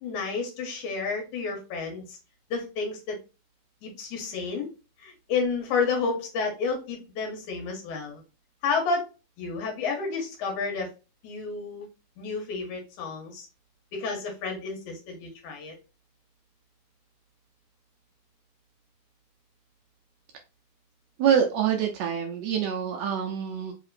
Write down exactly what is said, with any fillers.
nice to share to your friends the things that keeps you sane in for the hopes that it'll keep them sane as well. How about you? Have you ever discovered a few new favorite songs because a friend insisted you try it? Well, all the time, you know, um